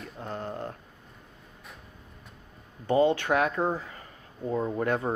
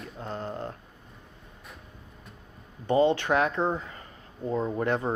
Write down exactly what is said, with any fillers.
uh, ball tracker or whatever